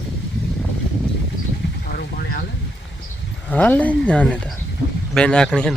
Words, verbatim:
હાલે ને જાને બેન આખણી